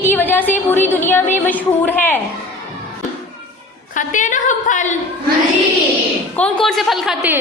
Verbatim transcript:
की वजह से पूरी दुनिया में मशहूर है। खाते हैं ना हम फल? हाँ जी। कौन कौन से फल खाते हैं?